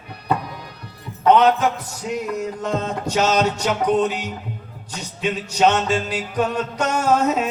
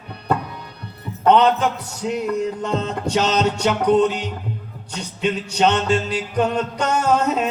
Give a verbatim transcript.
आदत से लाचार चकोरी जिस दिन चांद निकलता है